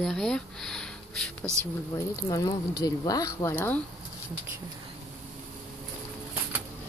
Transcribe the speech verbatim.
Derrière, je sais pas si vous le voyez, normalement vous devez le voir, voilà. Donc,